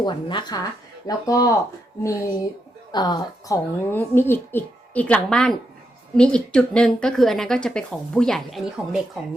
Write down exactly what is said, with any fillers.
ส่วนนะคะแล้วก็มีเอ่อของมีอีกอีกอีกหลังบ้านมีอีกจุดหนึ่งก็คืออันนั้นก็จะเป็นของผู้ใหญ่อันนี้ของเด็กของ